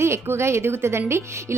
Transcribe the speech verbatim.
ఎక్కువగా ఎదుగుతుందండి.